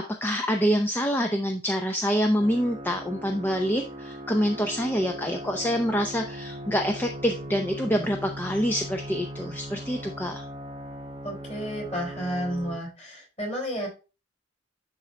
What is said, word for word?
Apakah ada yang salah dengan cara saya meminta umpan balik ke mentor saya ya Kak ya? Kok saya merasa nggak efektif dan itu udah berapa kali seperti itu. Seperti itu Kak. Oke, paham. Wah, memang ya